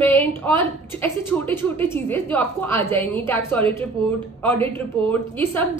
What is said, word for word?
और ऐसे छोटे छोटे चीजें जो आपको आ जाएंगी, tax audit report, audit report, ये सब